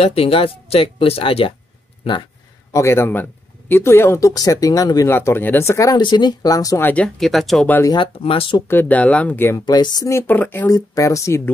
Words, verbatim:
tinggal checklist aja. Nah, oke okay, teman-teman. Itu ya untuk settingan Winlatornya. Dan sekarang di sini langsung aja kita coba lihat masuk ke dalam gameplay Sniper Elite versi dua.